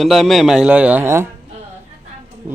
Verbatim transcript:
ได้แม่ใหม่เลยเหรอฮะ